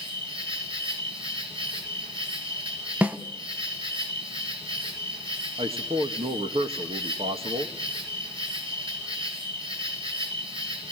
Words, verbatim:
I suppose no rehearsal will be possible.